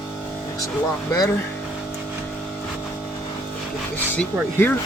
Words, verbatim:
Looks a lot better. Get this seat right here.